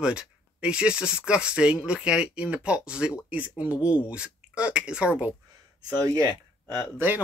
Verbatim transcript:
It's just disgusting looking at it in the pots as it is on the walls. Look, it's horrible. So yeah, uh, then